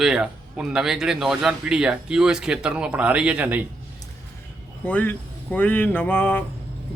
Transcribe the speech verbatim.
ਆ ਉਹ ਨਵੇਂ ਜਿਹੜੇ ਨੌਜਵਾਨ ਪੀੜ੍ਹੀ ਆ ਕੀ ਉਹ ਇਸ ਖੇਤਰ ਨੂੰ ਅਪਣਾ ਰਹੀ ਹੈ ਜਾਂ ਨਹੀਂ? ਕੋਈ ਕੋਈ ਨਵਾਂ